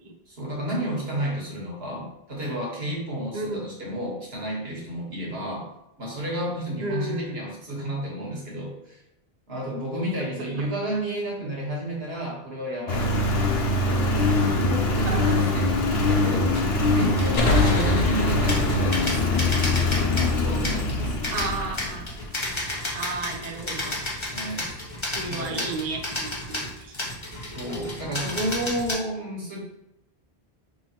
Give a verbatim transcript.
そう、だから何を汚いとするのか、例えば毛一本を吸ったとうん、しても汚いっていう人もいれば、まあそれが日本人的うん、には普通かなって思うんですけど、あと僕みたいにそう床が見えなくなり始めたら、これはやばいっていう人もいると思うんですね。だけど、勉強は仕方的にやらない必要はないです。と思います。ああ、ああ、なるほど。はい。それはいいね。そう。だからそこも、す